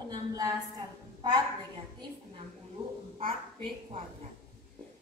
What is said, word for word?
enam belas kali empat negatif enam puluh empat P kuadrat.